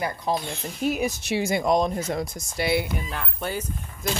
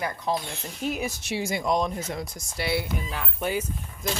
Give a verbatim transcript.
that calmness, and he is choosing all on his own to stay in that place. He says